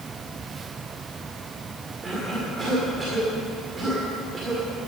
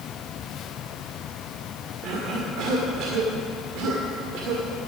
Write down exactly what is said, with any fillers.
(no speech)